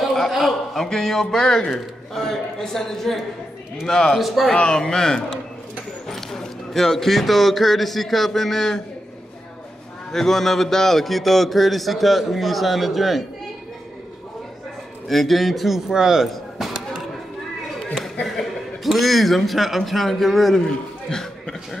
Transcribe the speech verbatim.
I, I, I'm getting you a burger. All right, and something to drink. Nah. Oh, man. Yo, can you throw a courtesy cup in there? Here go another dollar. Can you throw a courtesy cup? We need something to drink. And give me two fries. Please, I'm trying. I'm trying to get rid of you.